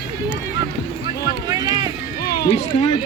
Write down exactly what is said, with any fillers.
We start